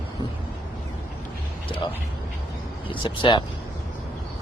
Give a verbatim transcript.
จะกินแซ่บๆ